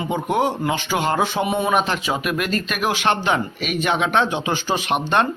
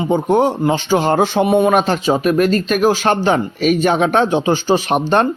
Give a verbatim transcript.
সম্পর্ক নষ্ট হওয়ারও সম্ভাবনা থাকছে। অতএব এদিক থেকেও সাবধান, এই জায়গাটা যথেষ্ট সাবধান।